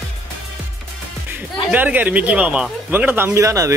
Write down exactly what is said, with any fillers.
யாரு மிக்கி மாமா? இவங்கட தம்பி தானே அது.